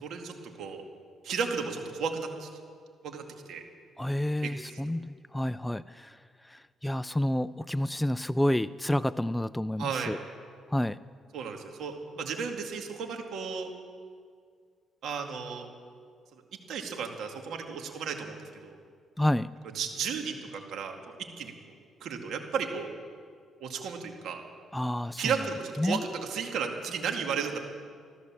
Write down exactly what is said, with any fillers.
それでちょっとこう、開くのもちょっと怖くなって怖くなってきて、あ、ええ、そんなに、はいはい。いや、そのお気持ちっていうのはすごい辛かったものだと思います。はい。はい。そうなんですよ。そう、ま、自分別にそこまでこう、あの、そのいったいいちとかだったらそこまでこう落ち込まないと思うんですけど、はい。これじじゅうにんとかからこう一気に来るとやっぱりこう、落ち込むというか、ああ、そうなん開くのもちょっと怖くですね。なんか次から次何言われるんだ